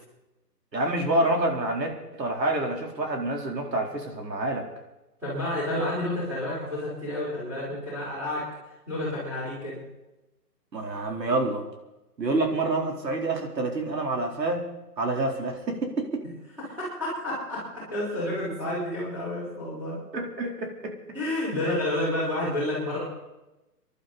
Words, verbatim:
يا عم مش بقرا نكت من على النت ولا حاجه، ده انا شفت واحد منزل نكته على الفيس اسمعها لك. طب ما طيب عندي نكتة، خلي بالك حافظها كتير قوي، خلي بالك ممكن اقلعك نكتة من عليك كده. ما يا عم يلا. بيقول لك مره واحد صعيدي اخد تلاتين قلم على قفاه على غفله. يا اسطى الراجل سعيد دي جامدة قوي يا اسطى والله. ده انا خلي بالك بقى، واحد بيقول لك مرة